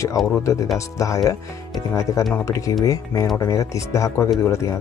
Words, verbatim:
අවුරුද්ද දෙදහස් දහය. ඉතින් අයිතිකරණම් අපිට කිව්වේ මේ නෝට මේක තිස් දහයක් වගේ දුවලා තියෙනවා.